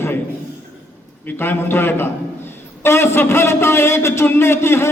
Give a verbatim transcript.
मी काय म्हणतोय का, असफलता एक चुनौती है